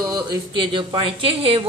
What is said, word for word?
तो इसके जो पांचे हैं